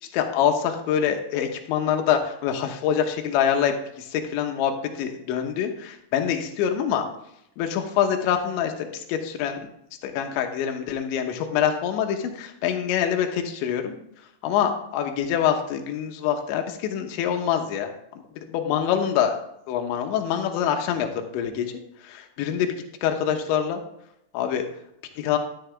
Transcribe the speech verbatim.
İşte alsak böyle e, ekipmanları da böyle hafif olacak şekilde ayarlayıp gitsek falan muhabbeti döndü. Ben de istiyorum ama böyle çok fazla etrafımda işte bisiklet süren işte kanka gidelim gidelim diyen böyle çok meraklı olmadığı için ben genelde böyle tek sürüyorum. Ama abi gece vakti, gündüz vakti ya bisikletin şey olmaz ya. Bir de bu mangalın da zaman olmaz. Mangal zaten akşam yapılır böyle gece. Birinde bir gittik arkadaşlarla. Abi piknik alanı